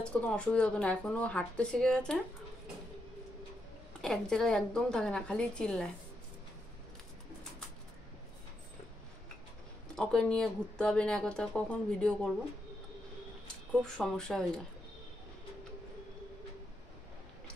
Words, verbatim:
কোনো অসুবিধা হতো না, এখনও হাঁটতে শিখে গেছে, এক জায়গায় একদম থাকে না, খালি চিল্লায়। ওকে নিয়ে ঘুরতে হবে না, কথা কখন ভিডিও করব, খুব সমস্যা হয়ে যায়।